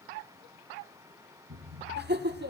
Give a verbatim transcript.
(no speech)